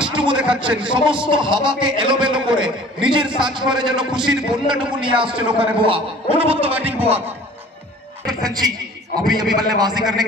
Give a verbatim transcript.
রাষ্ট্রপতি দেখাচ্ছেন সমস্ত হাওয়াকে এলোমেলো করে নিজের সাজ করে যেন খুশির বন্যাটুকু নিয়ে আসছেন ওখানে বোয়া অনুবদ্ধ ব্যাটিং বোয়া अभी अभी बल्लेबाजी करने